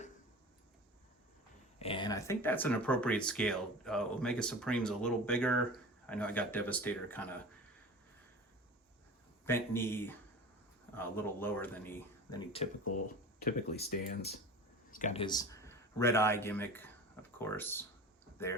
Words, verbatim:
And I think that's an appropriate scale. Uh, Omega Supreme's a little bigger. I know I got Devastator kind of bent knee, uh, a little lower than he than he typical typically stands. He's got his red eye gimmick, of course, there.